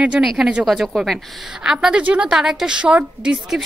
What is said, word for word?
এর জন্য এখানে যোগাযোগ করবেন। আপনাদের জন্য তারা একটা শর্ট ডিসক্রিপশন